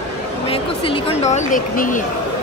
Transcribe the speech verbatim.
मेरे को silicon doll देखनी ही है।